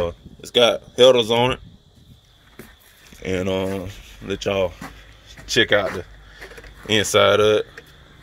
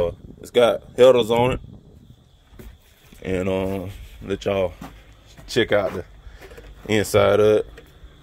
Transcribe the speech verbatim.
It's got headers on it. And um, let y'all check out the inside of it.